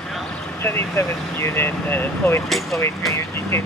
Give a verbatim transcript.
seventy-seventh unit, uh, Chloe three, Chloe three, your G K